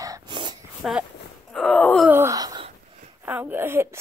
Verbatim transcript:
But, oh, I'm gonna hit